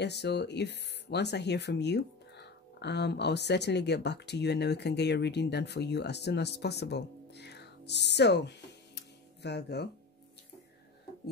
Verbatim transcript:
So if once I hear from you, um, I'll certainly get back to you, and then we can get your reading done for you as soon as possible. So, Virgo,